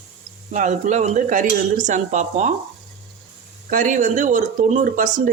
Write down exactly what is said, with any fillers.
அதுக்குள்ளே வந்து கறி வந்துருச்சான்னு பார்ப்போம். கறி வந்து ஒரு தொண்ணூறு பர்சன்டேஜ்